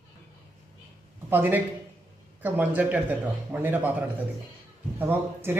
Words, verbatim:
അപ്പം അതിനൊക്കെ മൺചട്ടി എടുത്തിട്ടോ, മണ്ണിൻ്റെ പാത്രം എടുത്തത്. അപ്പം ചെറിയ